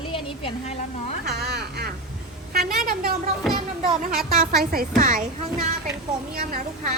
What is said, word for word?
เรียนนี้เปลี่ยนให้แล้วเนาะค่ะอ่ะคันหน้าเดิมๆร่องแก้มเดิมๆนะคะตาไฟใสๆข้างหน้าเป็นโครเมียมนะลูกค้า